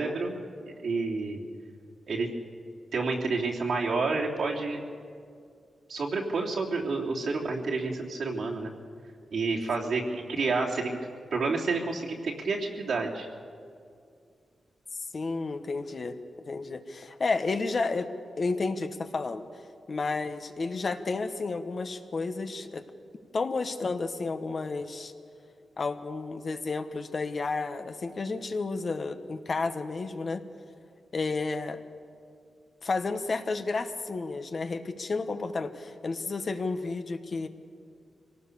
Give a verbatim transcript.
cérebro e ele ter uma inteligência maior, ele pode sobrepor sobre o, o ser, a inteligência do ser humano, né? E fazer, criar, se ele, o problema é se ele conseguir ter criatividade. Sim, entendi, entendi. É, ele já, eu eu entendi o que você está falando, mas ele já tem, assim, algumas coisas, estão mostrando, assim, algumas, alguns exemplos da I A, assim, que a gente usa em casa mesmo, né? É, fazendo certas gracinhas, né? Repetindo o comportamento. Eu não sei se você viu um vídeo que